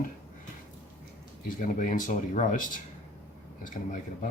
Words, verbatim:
is going to be inside your roast. That's going to make it a